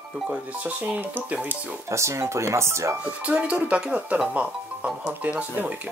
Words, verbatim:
了解です。写真撮ってもいいですよ。写真を撮ります。じゃあ普通に撮るだけだったらまああの判定なしでもいけ